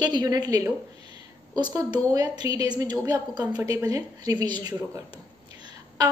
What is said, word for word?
एक यूनिट ले लो, उसको दो या थ्री डेज में जो भी आपको कंफर्टेबल है रिवीजन शुरू कर दो।